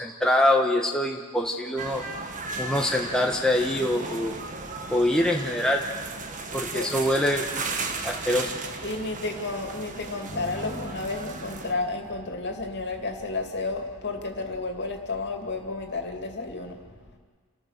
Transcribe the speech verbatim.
centrado y eso es imposible uno, uno sentarse ahí o, o, o ir en general, porque eso huele asqueroso. Y ni te, ni te contara lo que una vez encontró, encontró la señora que hace el aseo porque te revuelve el estómago y puedes vomitar el desayuno.